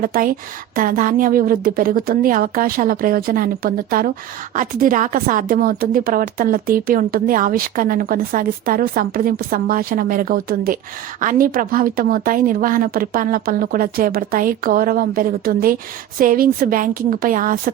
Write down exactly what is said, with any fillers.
పడతాయి. తన ధాన్యాభివృద్ధి పెరుగుతుంది. అవకాశాల ప్రయోజనాన్ని పొందుతారు. అతిథి రాక సాధ్యమవుతుంది. ప్రవర్తనలో తీపి ఉంటుంది. ఆవిష్కరణను కొనసాగిస్తారు. సంప్రదింపు సంభాషణ మెరుగవుతుంది. అన్ని ప్రభావితమవుతాయి. నిర్వహణ పరిపాలన పనులు కూడా చేయబడతాయి. గౌరవం పెరుగుతుంది. సేవింగ్స్ బ్యాంకింగ్ పై ఆసక్తి